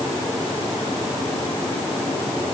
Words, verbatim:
(no speech)